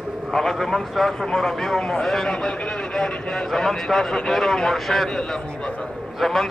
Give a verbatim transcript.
هغه زمونږ ستاسو مربي او محسن زمونږ ستاسو پیر او مرشد زمونږ